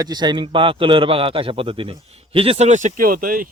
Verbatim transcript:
Shining पहा, colour बघा कशा पद्धतीने. हे जे सगळं शक्य होतंय